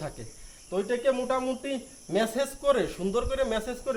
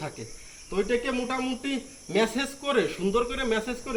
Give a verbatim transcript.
থাকে। তো ওইটাকে মোটামুটি মেসেজ করে সুন্দর করে মেসেজ করে